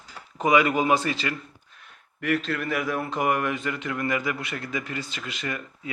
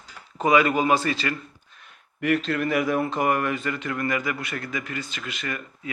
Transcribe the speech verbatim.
kolaylık olması için büyük tribünlerde, ön kava ve üzeri tribünlerde bu şekilde priz çıkışı